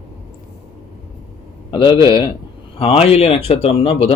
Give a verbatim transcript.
அதாவது ஆயில்ய நட்சத்திரம்னா புதன்